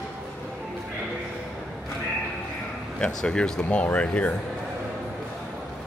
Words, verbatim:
Yeah, so here's the mall right here.